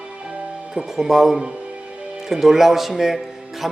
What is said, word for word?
그 고마움, 그 놀라우심에